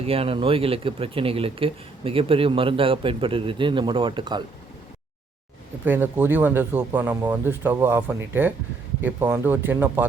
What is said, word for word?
வகையான நோய்களுக்கு பிரச்சனைகளுக்கு மிகப்பெரிய மருந்தாக பயன்படுகிறது இந்த முடவாட்டுக்கால். இப்போ இந்த கொதி வந்த சூப்பை நம்ம வந்து ஸ்டவ் ஆஃப் பண்ணிவிட்டு இப்போ வந்து ஒரு சின்ன பாத்திரம்